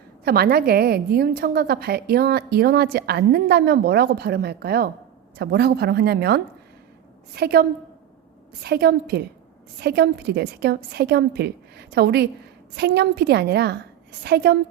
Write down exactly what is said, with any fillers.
자, 만약에 니은 첨가가 발, 일어나, 일어나지 않는다면 뭐라고 발음할까요? 자, 뭐라고 발음하냐면 색연, 색연필, 색연필이 돼요. 색연, 색연필. 자, 우리 색연필이 아니라 색연